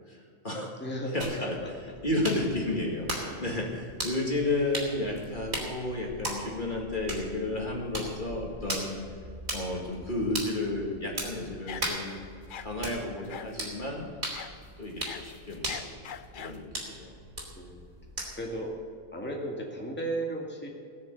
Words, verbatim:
약간 이런 느낌이에요. 네. 의지는 약하고 약간 주변한테 얘기를 함으로써 어떤 어, 그 의지를 약한 의지를 좀 강화해 보고자 하지만 또 이게 쉽게 못 그런 느낌이에요. 그래서 아무래도 이제 담배를 혹시